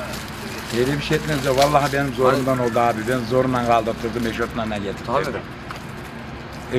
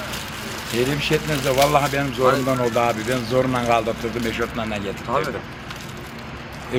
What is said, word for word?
Öyle bir şey etmez de vallahi benim zorumdan oldu abi. Ben zorundan kaldırttırdım, eşofmanla getirdim. Tabii.